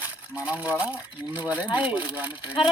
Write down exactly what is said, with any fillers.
మనం కూడా ముందు వరే